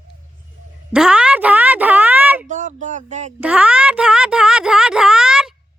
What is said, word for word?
ধার ধার ধার ধার ধার ধার ধার ধার